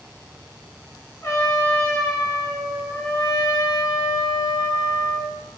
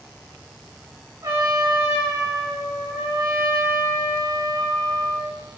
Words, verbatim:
(no speech)